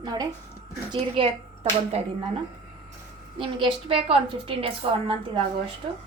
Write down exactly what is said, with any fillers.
ನೋಡಿ ಜೀರಿಗೆ ತೊಗೊತಾ ಇದ್ದೀನಿ ನಾನು. ನಿಮಗೆ ಎಷ್ಟು ಬೇಕೋ ಒಂದು ಫಿಫ್ಟೀನ್ ಡೇಸ್ಗೂ ಒನ್ ಮಂತಿಗೆ ಆಗುವಷ್ಟು